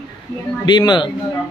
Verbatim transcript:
Bima.